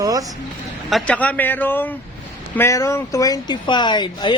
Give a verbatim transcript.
At saka merong merong twenty-five. Ayun.